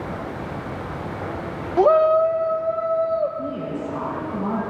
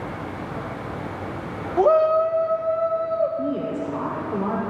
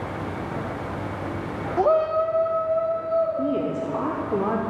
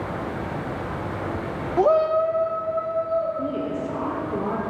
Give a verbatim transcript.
Woo! He is hot.